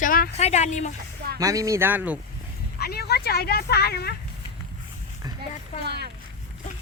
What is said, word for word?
จะมาใครด้านนี้มามาไม่มีด้านลูกอันนี้ก็จ่ายด้านฟ้าใช่ไหมด้านฟ้า